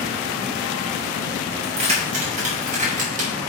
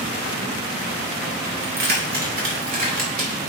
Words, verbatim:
(no speech)